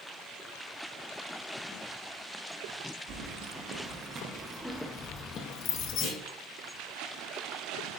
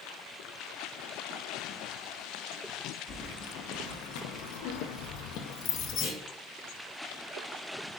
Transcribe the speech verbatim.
(no speech)